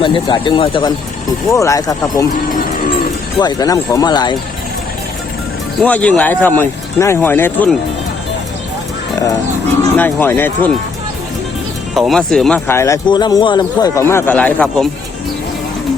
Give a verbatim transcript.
บรรยากาศจังหวะตะวันถูกโอ้หลายครับครับผมกล้วยกับน้ำขอมาหลายง้อยิงหลายครับมึงนายหอยนายทุนเอ่อนายหอยนายทุนเขามาซื้อมาขายหลายคู่น้ำง้อน้ำกล้วยเขามากกับหลายครับผม